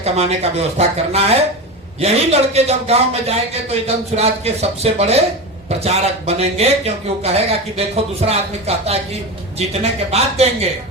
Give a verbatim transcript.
कमाने का व्यवस्था करना है। यही लड़के जब गांव में जाएंगे तो जन स्वराज के सबसे बड़े प्रचारक बनेंगे, क्योंकि वो कहेगा कि देखो दूसरा आदमी कहता है कि जीतने के बाद देंगे,